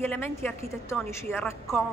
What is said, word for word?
Gli elementi architettonici raccontano